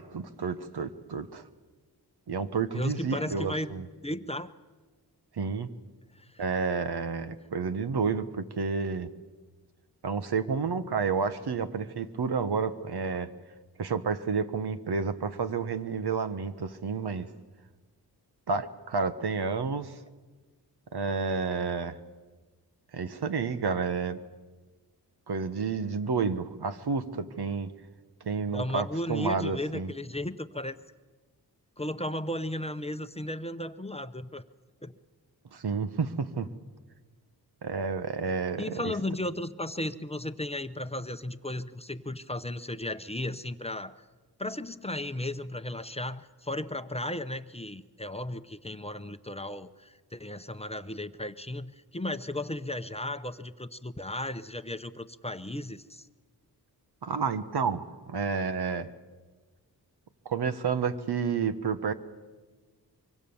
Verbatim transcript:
Tudo torto, torto, torto. E é um torto Deus que parece que visível, vai assim. deitar. Sim. É coisa de doido, porque eu não sei como não cai. Eu acho que a prefeitura agora é, fechou parceria com uma empresa para fazer o renivelamento, assim, mas tá, cara, tem anos. É, é isso aí, cara. É coisa de, de doido. Assusta quem, quem Dá não tá uma agonia de acostumado ver assim. daquele jeito, parece. Colocar uma bolinha na mesa assim deve andar pro lado. Sim. É, E é, é falando isso. de outros passeios que você tem aí pra fazer, assim, de coisas que você curte fazer no seu dia a dia, assim, pra para se distrair mesmo, pra relaxar, fora ir pra praia, né? Que é óbvio que quem mora no litoral tem essa maravilha aí pertinho. Que mais? Você gosta de viajar? Gosta de ir pra outros lugares? Já viajou pra outros países? Ah, então, é, começando aqui por perto.